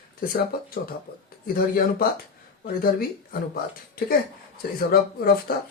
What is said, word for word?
तीसरा पद, चौथा पद, इधर ये अनुपात और इधर भी अनुपात। ठीक है, चलिए सब रफ रफ था।